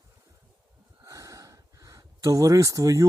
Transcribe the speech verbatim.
Товариство Ю.